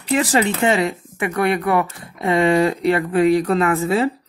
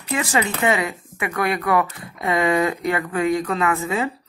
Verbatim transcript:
pierwsze litery tego jego, jakby jego nazwy